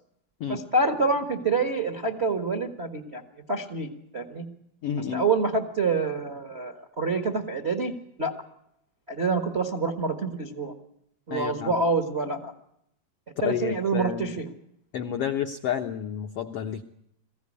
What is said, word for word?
مم. بس تعرف طبعا في ابتدائي الحاجه والوالد ما بي يعني ما ينفعش تغيب، فاهمني؟ بس مم. اول ما خدت آه، حريه كده في اعدادي، لا اعدادي انا كنت اصلا بروح مرتين في الاسبوع، ايوه واسبوع فاهم. اه واسبوع لا. الثلاث سنين طيب اعدادي ما رحتش آم، فيهم. المدرس بقى المفضل ليك؟